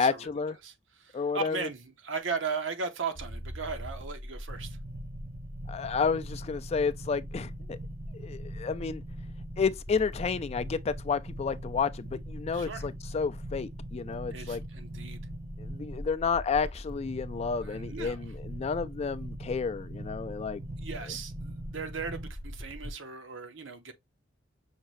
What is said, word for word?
Bachelor or whatever. Oh man, I got uh, I got thoughts on it, but go ahead. I'll let you go first. I, I was just gonna say it's like, I mean, it's entertaining. I get that's why people like to watch it, but you know, sure. It's like so fake. You know, it's, it's like indeed they're not actually in love, and, no. and none of them care. You know, like yes, they're there to become famous or or you know get